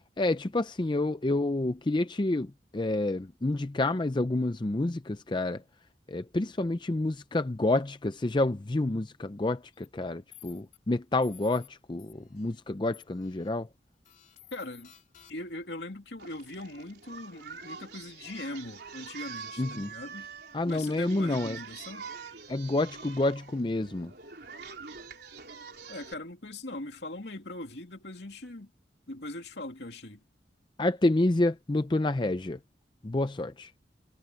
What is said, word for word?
É, tipo assim, eu, eu queria te é, indicar mais algumas músicas, cara. É, principalmente música gótica. Você já ouviu música gótica, cara? Tipo, metal gótico, música gótica no geral? Cara, eu, eu, eu lembro que eu, eu via muito, muita coisa de emo antigamente, tá Uhum. ligado? Ah, Mas não, você não é tem emo, alguma não. É, recomendação? é gótico, gótico mesmo. É, cara, eu não conheço não. Me fala uma aí pra ouvir, depois a gente. Depois eu te falo o que eu achei. Artemisia Noturna Regia. Boa sorte.